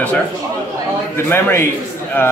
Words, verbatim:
Yes, sir. The memory uh